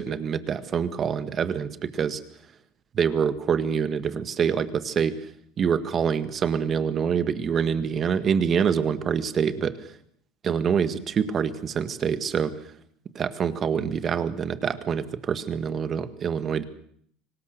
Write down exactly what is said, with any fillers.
and admit that phone call into evidence because they were recording you in a different state. Like, let's say you were calling someone in Illinois, but you were in Indiana. Indiana is a one-party state, but Illinois is a two-party consent state. So that phone call wouldn't be valid then at that point if the person in Illinois